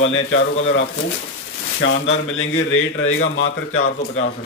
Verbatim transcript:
वाले चारों कलर आपको शानदार मिलेंगे। रेट रहेगा मात्र चार सौ पचास।